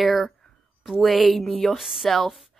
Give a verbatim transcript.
Blame yourself.